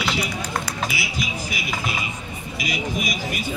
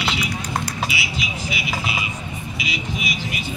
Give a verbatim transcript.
nineteen seventy, and it includes music